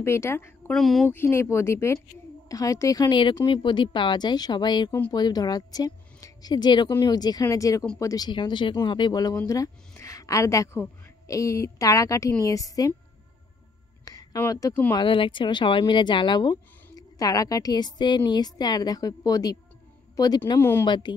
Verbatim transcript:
এটা কোনো মুখই নেই প্রদীপের, হয়তো এখানে এরকমই প্রদীপ পাওয়া যায়, সবাই এরকম প্রদীপ ধরাচ্ছে। সে যেরকমই হোক, যেখানে যেরকম প্রদীপ সেখানে তো সেরকম হবেই বলো বন্ধুরা। আর দেখো এই তারাকাঠি নিয়ে এসছে, আমার তো খুব মজা লাগছে, আমরা সবাই মিলে জ্বালাবো। তারাকাঠি এসছে নিয়ে এসছে, আর দেখো প্রদীপ, প্রদীপ না মোমবাতি।